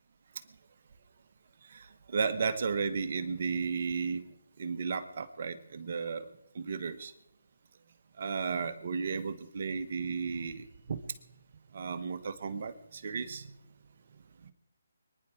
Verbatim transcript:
That that's already in the in the laptop, right? In the computers. Uh, were you able to play the uh, Mortal Kombat series?